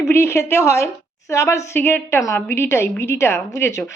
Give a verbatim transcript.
বিড়ি খেতে হয়, আবার সিগারেটটা না, বিড়িটাই, বিড়িটা বুঝেছো।